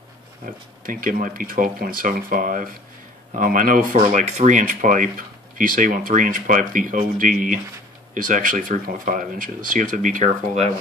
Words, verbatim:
I think it might be twelve point seven five. Um, I know for like three inch pipe, if you say you want three inch pipe, the O D is actually three point five inches. So you have to be careful of that one.